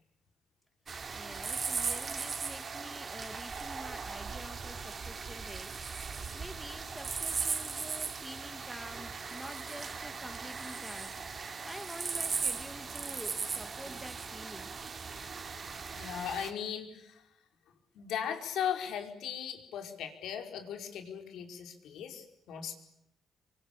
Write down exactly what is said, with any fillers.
Yes, and hearing this makes me uh, rethink my idea of a successful day. Maybe success is uh, feeling calm, not just uh, completing tasks. I want my schedule to support that feeling. Uh, I mean, that's a healthy perspective. A good schedule creates a space, not